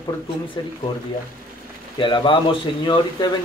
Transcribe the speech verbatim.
por tu misericordia. Te alabamos, Señor, y te bendecimos.